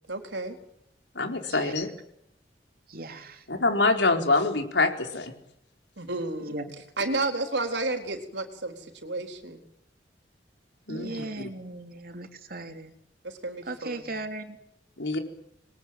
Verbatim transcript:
Okay. I'm excited. Yeah. I got my drums. Well, I'm gonna be practicing. Mm-hmm. Yeah. I know. That's why I was like, I gotta get some situation. Mm-hmm. Yay! I'm excited. That's gonna be okay, fun. Guys. Yeah.